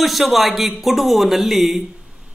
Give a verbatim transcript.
ಸಂತೋಷವಾಗಿ ಕೊಡುವವನಲ್ಲಿ